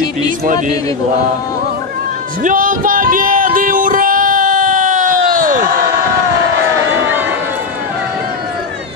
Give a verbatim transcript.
Письма берегла. С Днем Победы! Ура!